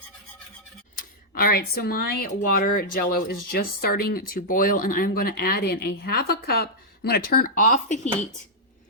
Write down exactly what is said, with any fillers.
All right, so my water Jell-O is just starting to boil, and I'm going to add in a half a cup. I'm going to turn off the heat,